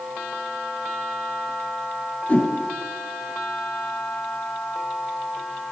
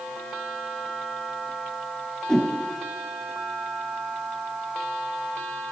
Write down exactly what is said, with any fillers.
(no speech)